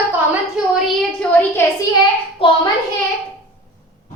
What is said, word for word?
common theory है, theory कैसी है, कॉमन है,